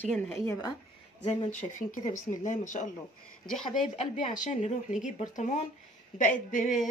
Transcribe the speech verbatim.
النتيجه النهائيه بقى زي ما انتم شايفين كده. بسم الله ما شاء الله. دي حبايب قلبي عشان نروح نجيب برطمان بقت ب